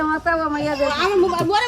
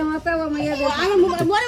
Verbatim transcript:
আমার